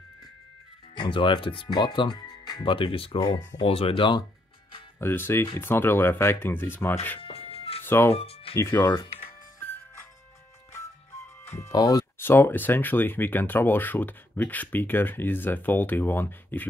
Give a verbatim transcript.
On the left it's bottom, but if you scroll all the way down, as you see, it's not really affecting this much. So if you are pause. So essentially we can troubleshoot which speaker is a faulty one. If you